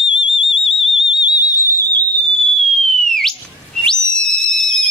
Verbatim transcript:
(no speech)